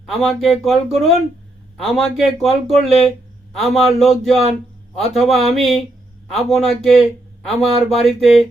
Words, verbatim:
আমাকে কল করুন। আমাকে কল করলে আমার লোকজন অথবা আমি আপনাকে আমার বাড়িতে